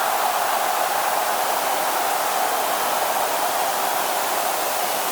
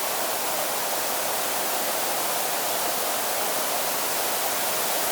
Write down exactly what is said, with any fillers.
(no speech)